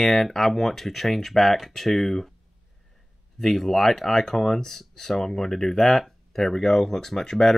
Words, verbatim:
and I want to change back to the light icons. So I'm going to do that. There we go. Looks much better.